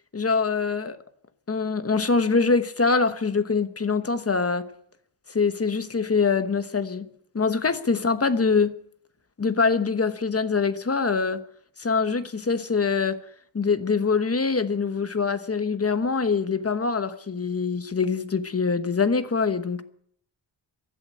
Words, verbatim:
Genre, heu, on on change le jeu et cetera alors que je le connais depuis longtemps, ça c'est c'est juste l'effet, heu, de nostalgie. Mais en tout cas, c'était sympa de de parler de League of Legends avec toi, heu, c'est un jeu qui cesse, heu, d'é d'évoluer, il y a des nouveaux joueurs assez régulièrement et il est pas mort alors qu'il qu'il existe depuis, heu, des années, quoi et donc